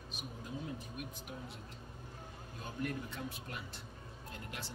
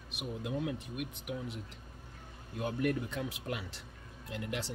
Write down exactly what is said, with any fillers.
So the moment you hit stones, it your blade becomes blunt and it doesn't